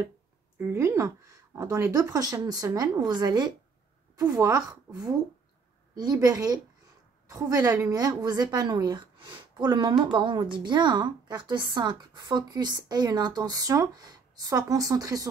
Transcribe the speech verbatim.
lune, dans les deux prochaines semaines, où vous allez pouvoir vous libérer, trouver la lumière, vous épanouir. Pour le moment, bah on nous dit bien, hein, carte cinq, focus et une intention, soit concentré sur